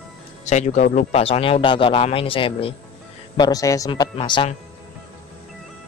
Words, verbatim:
Saya juga lupa, soalnya udah agak lama ini saya beli. Baru saya sempat masang